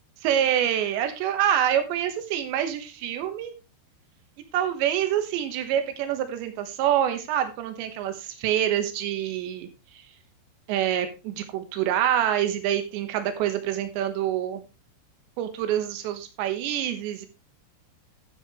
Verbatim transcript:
Sei, acho que eu, ah, eu conheço sim, mais de filme e talvez assim, de ver pequenas apresentações, sabe? Quando tem aquelas feiras de, de culturais, e daí tem cada coisa apresentando culturas dos seus países.